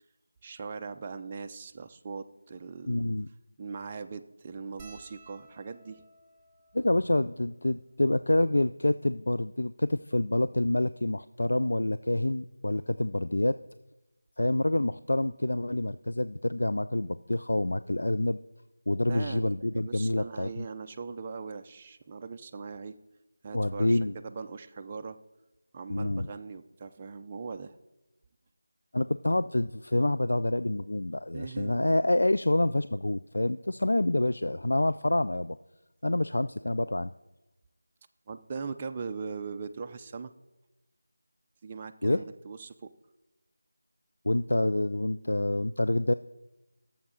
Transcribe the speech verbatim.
الشوارع بقى، الناس، الأصوات، ال- مم. المعابد، الم- الموسيقى، الحاجات دي. ليك يا باشا ت- ت- تبقى كراجل كاتب برد، كاتب في البلاط الملكي محترم، ولا كاهن، ولا كاتب برديات. فاهم؟ راجل محترم كده مالي مركزك، بترجع معاك البطيخة ومعاك الأرنب وضرب لا الجيبة البيضة يا بص، الجميلة أنا بتاعتنا. إيه، أنا شغل بقى ورش، أنا راجل صنايعي قاعد في ورشة وريني. كده بنقش حجارة وعمال مم. بغني وبتاع، فاهم؟ هو ده. أنا كنت هقعد في في معبد أقعد أراقب النجوم بقى، عشان أي, أي أي شغلانة ما فيهاش مجهود. فاهم؟ أنت صنايعي بيه يا باشا، إحنا مع الفراعنة يابا. أنا مش همسك، أنا بره عني. قدام كده ب- ب- بتروح السما، تيجي معاك كده إنك إيه؟ تبص فوق. وأنت وأنت وأنت الراجل ده.